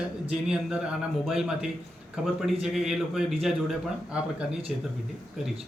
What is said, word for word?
જેની અંદર આના મોબાઈલમાંથી ખબર પડી છે કે એ લોકોએ બીજા જોડે પણ આ પ્રકારની છેતરપિંડી કરી છે.